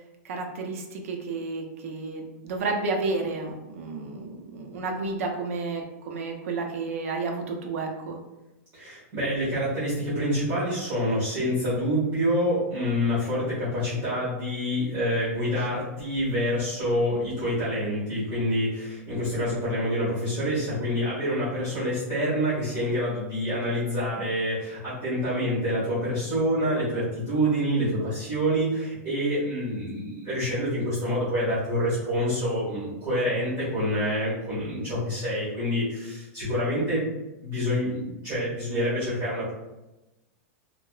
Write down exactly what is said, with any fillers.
caratteristiche che che dovrebbe avere, mhmm, una guida come come quella che hai avuto tu, ecco. Beh, le caratteristiche principali sono senza dubbio una forte capacità di, ehm, guidarti verso i tuoi talenti, quindi in questo caso parliamo di una professoressa, quindi avere una persona esterna che sia in grado di analizzare attentamente la tua persona, le tue attitudini, le tue passioni e, mhmm, riuscendoti in questo modo poi a darti un responso, mhmm, coerente con eh, con ciò che sei. Quindi sicuramente bisogn cioè bisognerebbe cercare una